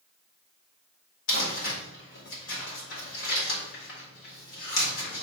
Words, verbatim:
(no speech)